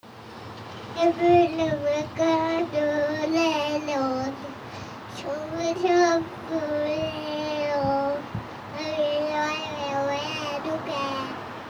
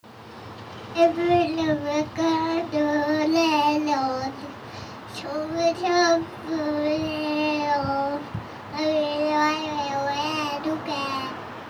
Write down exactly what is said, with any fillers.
(no speech)